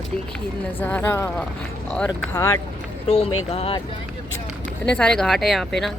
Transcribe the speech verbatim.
देखिए नज़ारा और घाटों में घाट, इतने सारे घाट है यहाँ पे ना